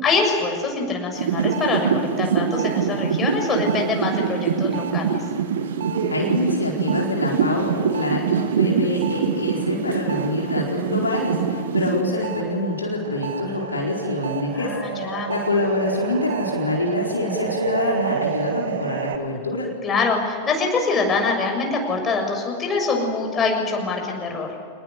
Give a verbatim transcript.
¿Hay esfuerzos internacionales para recolectar datos en esas regiones o depende más de proyectos locales? La iniciativa de la FAO prevé que se para reunir datos globales, pero aún se depende mucho de proyectos locales y O N Ges. Ah, ya. La colaboración internacional y la ciencia ciudadana ayudan a mejorar la cobertura. Claro, ¿la ciencia ciudadana realmente aporta datos útiles o mu- hay mucho margen de error?